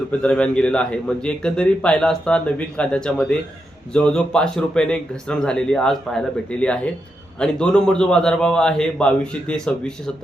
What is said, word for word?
रुपये दरम्यान गेलेला आहे। म्हणजे एकंदरीत पाहिला असता नवीन कांद्याच्या मध्ये जवळजवळ पाचशे रुपयाने घसरण झालेली आज पाहायला भेटलेली आहे। आणि दोन नंबर जो बाजारभाव आहे बावीसशे ते सव्वीसशे सत्तर